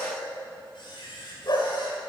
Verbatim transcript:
(no speech)